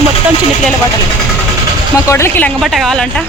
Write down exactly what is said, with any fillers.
మొత్తం చిన్నపిల్లల బట్టలు. మా కోడలికి లంగబట్ట కావాలంట.